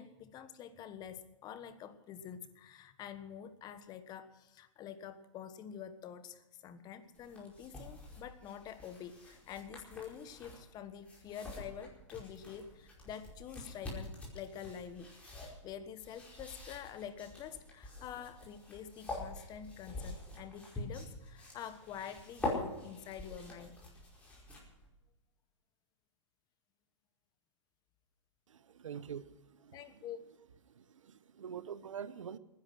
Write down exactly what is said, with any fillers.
becomes like a less or like a presence and more as like a like a pausing your thoughts sometimes the noticing but not a obey, and this slowly shifts from the fear driven to behave that choose driven like a lively, where the self trust uh, like a trust uh, replace the constant concern and the freedoms are quietly grow inside your mind. Thank you. Thank you. The motor